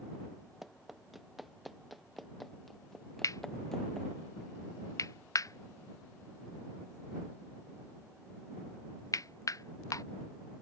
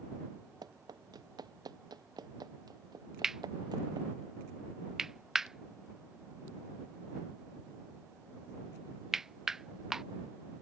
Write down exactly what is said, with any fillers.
(no speech)